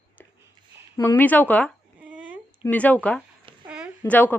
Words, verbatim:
मग मी जाऊ का? मी जाऊ का? जाऊ का?